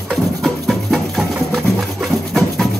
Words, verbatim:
(no speech)